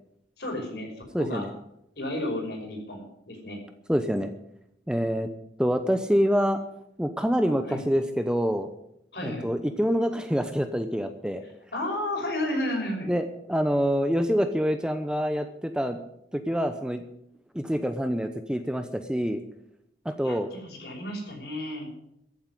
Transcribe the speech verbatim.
そうですね、そこが、そうですよね。いわゆるオールナイトニッポンですね。そうですよね。えーっと、私は、もうかなりはい。昔ですけど、えっと、はいはいはい。いきものがかりが好きだった時期があって、ああ、はいはいはいはいはい。で、あの、吉岡清江ちゃんがやってた時は、そのいちじからさんじのやつ聞いてましたし、あと、やってた時期ありましたね。